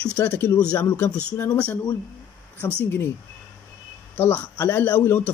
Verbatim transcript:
شوف تلاتة كيلو رز يعملوا كام في السوق، يعني مثلا نقول خمسين جنيه. طلع على الاقل قوي لو انت